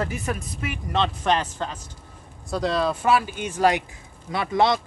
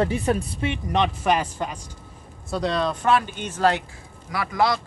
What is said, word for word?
A decent speed, not fast fast. So the front is like not locked,